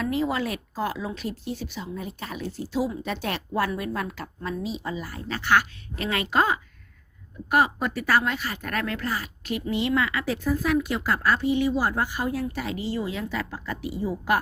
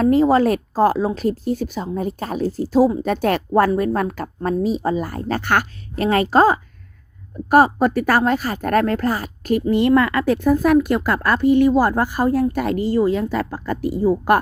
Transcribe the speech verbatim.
Money Wallet ก็ลงคลิปยี่สิบสองนาฬิกาหรือสี่ทุ่มจะแจกวันเว้นวันกับ Money ออนไลน์นะคะยังไงก็ก็กดติดตามไว้ค่ะจะได้ไม่พลาดคลิปนี้มาอัปเดตสั้นๆเกี่ยวกับ อาร์ พี Reward ว่าเขายังจ่ายดีอยู่ยังจ่ายปกติอยู่ก็